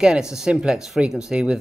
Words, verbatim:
Again, it's a simplex frequency with